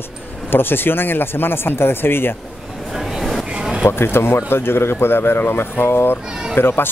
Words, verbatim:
procesionan en la Semana Santa de Sevilla. Pues Cristos muertos yo creo que puede haber a lo mejor, pero pasa